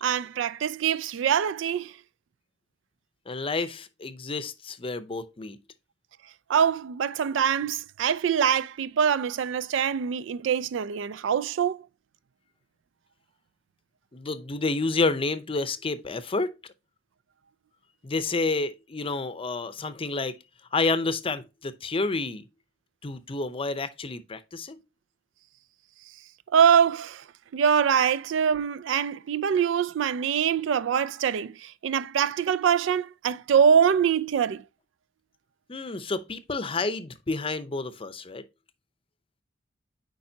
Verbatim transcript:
And practice gives reality. And life exists where both meet. Oh, but sometimes I feel like people are misunderstand me intentionally. And how so? Do, do they use your name to escape effort? They say, you know, uh, something like, I understand the theory, to, to avoid actually practicing. Oh, you're right. Um, and people use my name to avoid studying. In a practical person, I don't need theory. Hmm, so people hide behind both of us, right?